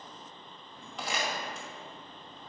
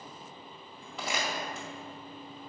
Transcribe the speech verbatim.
(no speech)